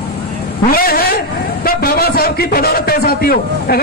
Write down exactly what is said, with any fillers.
हुए हैं तब बाबा साहब की बदौलत है साथियों।